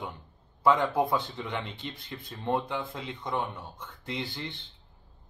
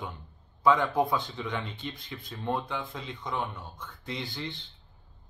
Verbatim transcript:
Πάρε απόφαση ότι η οργανική επισκεψιμότητα θέλει χρόνο. Χτίζεις